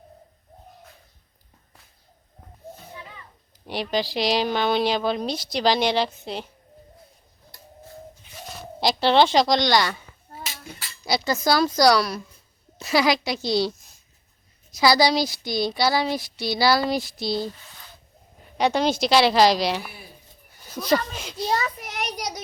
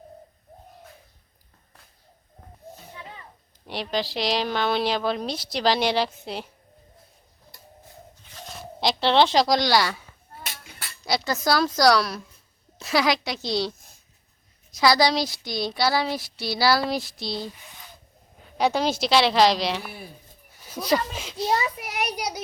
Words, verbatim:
এই পাশে মামুনি আবার মিষ্টি বানিয়ে রাখছে, একটা রসগোল্লা, একটা চমচম, একটা কি সাদা মিষ্টি, কালা মিষ্টি, লাল মিষ্টি। এত মিষ্টি কারে খাওয়াবে?